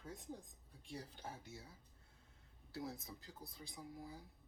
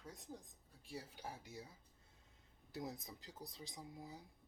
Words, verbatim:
Christmas gift idea. Doing some pickles for someone.